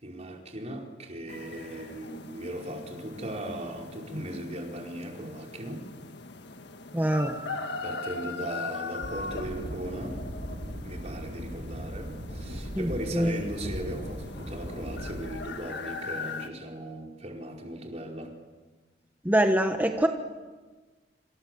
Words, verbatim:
in macchina, che mi ero fatto tutta, tutto un mese di Albania con la macchina, Wow. partendo da- dal porto di Ancona, mi pare di ricordare, e poi Ok. risalendo, sì, abbiamo fatto tutta la Croazia, quindi Dubrovnik, eh, ci siamo fermati, molto bella. Bella. E qua